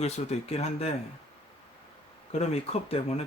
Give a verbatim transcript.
일 수도 있긴 한데, 그럼 이 컵 때문에